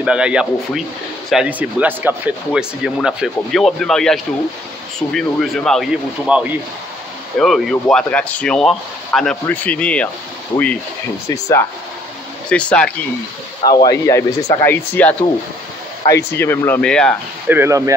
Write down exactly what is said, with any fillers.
bagaille à offrir, c'est-à-dire c'est brasse qu'a fait pour essayer mon a fait comme. Il y a robe de mariage tout, souvent nous besoin marier pour tout marier. Oh, il y a une attraction à ne plus finir. Oui, c'est ça. C'est ça qui Hawaï, c'est ça qu'Haïti a tout. Haïti qui même la mer, et bien la mer